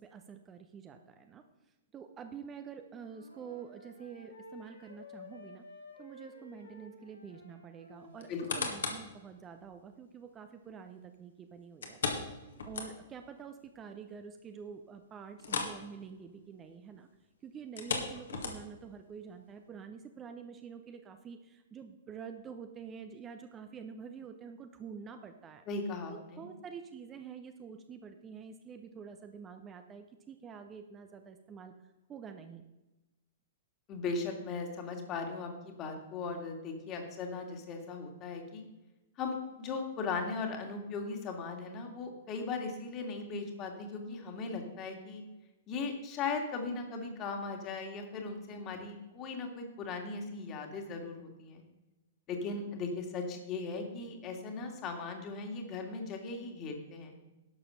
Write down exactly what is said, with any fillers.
पे असर कर ही जाता है ना। तो अभी मैं अगर उसको जैसे इस्तेमाल करना चाहूँ भी ना, तो मुझे उसको मेंटेनेंस के लिए भेजना पड़ेगा और उसका बिल्कुल। मेंटेनेंस बहुत ज़्यादा होगा क्योंकि वो काफ़ी पुरानी तकनीक की बनी हुई है। और क्या पता उसके कारीगर, उसके जो अ, पार्ट्स हैं वो मिलेंगे भी कि नहीं, है ना? क्योंकि ये नई मशीनों को चलाना तो हर कोई जानता है, पुरानी से पुरानी मशीनों के लिए काफ़ी जो वृद्ध होते हैं ज या जो काफ़ी अनुभवी होते हैं, उनको ढूँढना पड़ता है। सही कहा तो आपने। बहुत सारी चीज़ें हैं, ये सोचनी पड़ती हैं, इसलिए भी थोड़ा-सा दिमाग में आता है कि ठीक है, आगे इतना ज़्यादा इस्तेमाल होगा नहीं। बेशक, मैं समझ पा रही हूँ आपकी बात को और देखिए अक्सर ना जैसे ऐसा होता है कि हम जो पुराने और अनुपयोगी सामान है ना, वो कई बार इसीलिए नहीं बेच पाते क्योंकि हमें लगता है कि ये शायद कभी न कभी काम आ जाए या फिर उनसे हमारी कोई न कोई पुरानी ऐसी यादें ज़रूर होती हैं। लेकिन देखिए सच ये है कि ऐसे ना सामान जो हैं ये घर में जगह ही घेरते हैं।